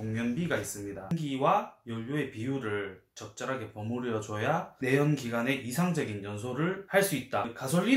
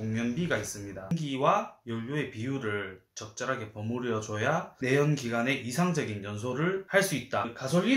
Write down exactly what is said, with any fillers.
동연비가 있습니다. 공기와 연료의 비율을 적절하게 버무려 줘야 내연기관의 이상적인 연소를 할 수 있다. 가솔린